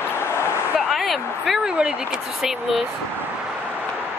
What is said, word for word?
But I am very ready to get to Saint Louis.